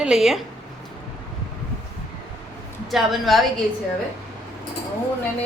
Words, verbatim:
લઈએ. ચા બનવા આવી ગઈ છે. હવે હું ને